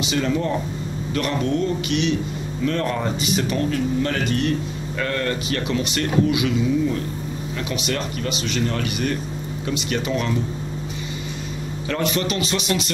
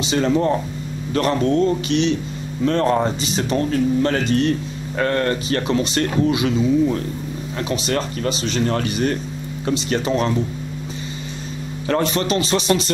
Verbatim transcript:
C'est la mort de Rimbaud qui meurt à dix-sept ans d'une maladie euh, qui a commencé au genou, un cancer qui va se généraliser comme ce qui attend Rimbaud. Alors il faut attendre soixante-sept